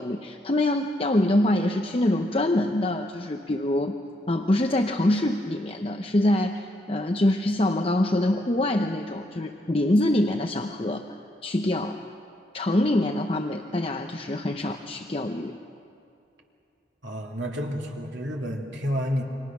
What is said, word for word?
鱼。他们要钓鱼的话，也是去那种专门的，就是比如，呃，不是在城市里面的，是在呃，就是像我们刚刚说的户外的那种，就是林子里面的小河去钓。城里面的话，没大家就是很少去钓鱼。啊，那真不错。这日本听完你